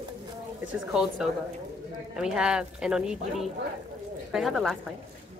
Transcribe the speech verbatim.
It's just cold soba. And we have an onigiri. Can I have the last bite?